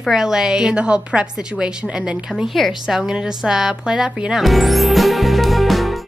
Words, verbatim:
for L A, doing the whole prep situation, and then coming here. So I'm gonna just uh, play that for you now.